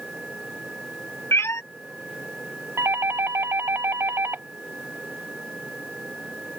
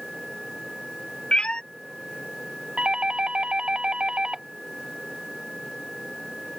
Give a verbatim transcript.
(no speech)